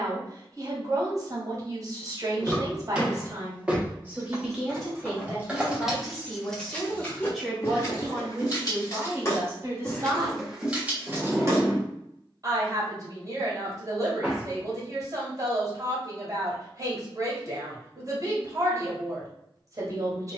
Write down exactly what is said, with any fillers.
Now, he had grown somewhat used to strange things by this time, so he began to think that he would like to see what sort of a creature it was that he wanted mysteriously gliding thus through the sky. I happened to be near enough to the livery stable to hear some fellows talking about Hank's breakdown with a big party aboard, said the old magician.